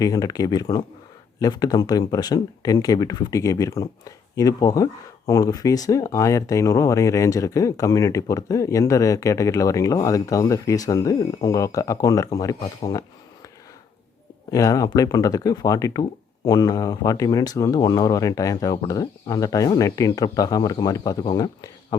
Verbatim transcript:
Three hundred KP இருக்கணும். Left தம்பர் impression ten KP to fifty KP இருக்கணும். இது போக உங்களுக்கு ஃபீஸு ஆயிரத்தி ஐநூறுரூவா வரையும் ரேஞ்ச் இருக்குது. கம்யூனிட்டி பொறுத்து எந்த கேட்டகரியில் வரீங்களோ அதுக்கு தகுந்த ஃபீஸ் வந்து உங்கள் அக்கௌண்ட்டில் இருக்க மாதிரி பார்த்துக்கோங்க. யாரும் அப்ளை பண்ணுறதுக்கு ஃபார்ட்டி டூ ஒன் ஃபார்ட்டி மினிட்ஸில் வந்து ஒன் ஹவர் வரையும் டைம் தேவைப்படுது. அந்த டைம் நெட் இன்டரப்ட் ஆகாமல் இருக்க மாதிரி பார்த்துக்கோங்க.